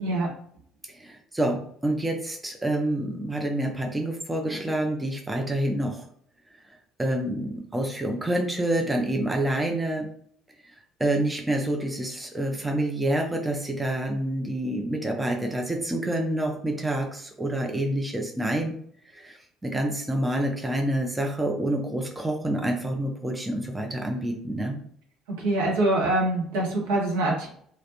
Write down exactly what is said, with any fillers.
Ja. So, und jetzt, ähm, hat er mir 'n paar Dinge vorgeschlagen, die ich weiterhin noch, ähm, ausführen könnte, dann eben alleine, äh, nicht mehr so dieses, äh, Familiäre, dass sie dann die Mitarbeiter da sitzen können noch mittags oder Ähnliches. Nein, 'ne ganz normale kleine Sache ohne groß kochen, einfach nur Brötchen und so weiter anbieten, ne? Okay, also, ähm, dass du quasi so 'ne Art